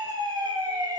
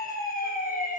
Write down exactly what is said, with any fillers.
(no speech)